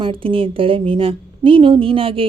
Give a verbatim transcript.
ಮಾಡ್ತೀನಿ ಅಂತಾಳೆ ಮೀನಾ. ನೀನು ನೀನಾಗೆ